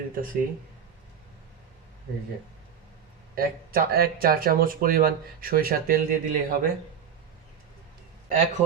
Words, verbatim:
দিতেছি এই যে এক চা এক চার চামচ পরিমাণ সরিষার তেল দিয়ে দিলেই হবে। এখন